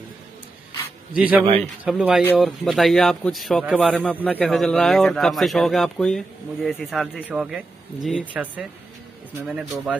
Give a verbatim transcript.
जी शबलू शबलू भाई, और बताइए आप कुछ शौक के बारे में अपना, कैसे चल रहा है और कब से शौक है आपको? ये मुझे इसी साल से शौक है जी, छत से। इसमें मैंने दो बार